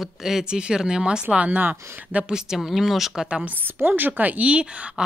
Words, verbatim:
вот эти эфирные масла на, допустим, немножко там спонжика и